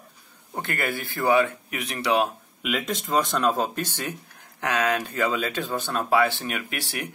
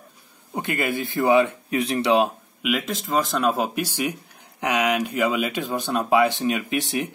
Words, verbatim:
Okay guys, if you are using the latest version of a P C and you have a latest version of BIOS in your P C,